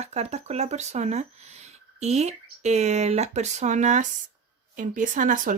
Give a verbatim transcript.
las cartas con la persona y eh, las personas empiezan a soltar